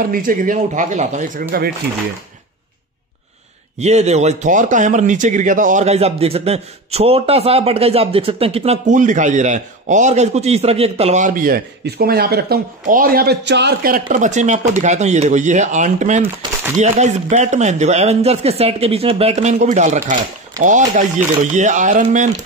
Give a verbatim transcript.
नीचे गिर गया, मैं उठा के लाता हूं, एक सेकंड का वेट कीजिए। ये देखो गाइस थॉर का हैमर नीचे गिर गया था और गाइस आप देख सकते हैं छोटा सा, बट गाइस आप देख सकते हैं कितना कूल दिखाई दे रहा है। और गाइस कुछ इस तरह की एक तलवार भी है, इसको मैं यहां पे रखता हूं। और यहां पे चार कैरेक्टर बचे, मैं आपको दिखाता हूं। ये देखो, ये है आंटमैन, ये है गाइस बैटमैन, देखो एवेंजर्स के सेट के बीच में बैटमैन को भी डाल रखा है। और गाइस ये देखो, ये है आयरन मैन,